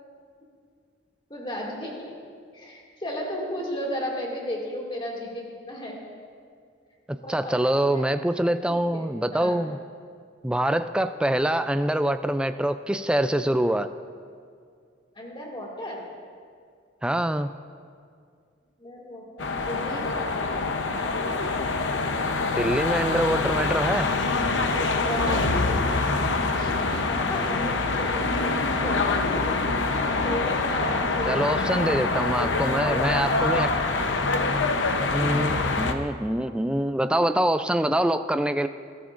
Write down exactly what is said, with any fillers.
कुछ ज्यादा ही। चलो तुम पूछ लो जरा, मैं भी देख लूं मेरा जीके कितना है। अच्छा चलो मैं पूछ लेता हूँ, बताओ। हाँ। भारत का पहला अंडर वाटर मेट्रो किस शहर से शुरू हुआ? Under water. हाँ। अंडर वाटर दिल्ली में। दिल्ली में अंडर वाटर मेट्रो है? चलो ऑप्शन दे देता हूँ आपको, मैं मैं आपको नहीं। हम्म, हम्म, हम्म, हम्म, बताओ बताओ, ऑप्शन बताओ लॉक करने के लिए।